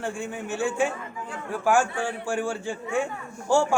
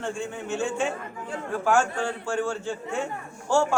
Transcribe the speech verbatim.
नगरी में मिले थे, वे पाक परिवर्जक थे। ओ